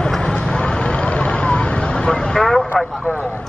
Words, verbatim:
Con seu faig go.